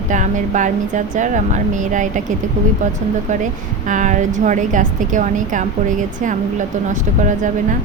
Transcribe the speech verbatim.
এটা আমের বার্মিজ আচার। আমার মেয়েরা এটা খেতে খুবই পছন্দ করে। আর ঝড়ে গাছ থেকে অনেক আম পড়ে গেছে, আমগুলো তো নষ্ট করা যাবে না।